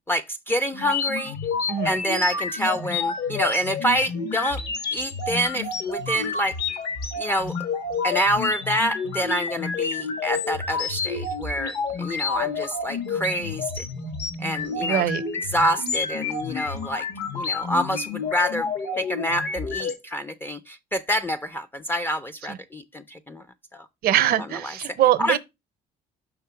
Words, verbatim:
like, s getting hungry, Mhm. and then I can tell when you know, and if I don't eat then, if within, like, you know, an hour of that, then I'm gonna be at that other stage where, you know, I'm just, like, crazed and, you know, Right. exhausted and, you know, like, you know, almost would rather take a nap than eat kinda thing, but that never happens. I'd always Sure. rather eat than take a nap, so I Yeah. don't know why I said Well, I don't may